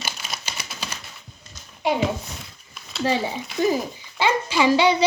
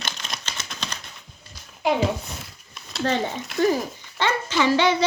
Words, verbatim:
Evet. Böyle. Hmm. Ben pembe ve